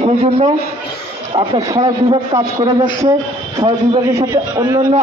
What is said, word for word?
সেই জন্য আপনার সড়ক বিভাগ কাজ করে যাচ্ছে। সড়ক বিভাগের সাথে অন্যান্য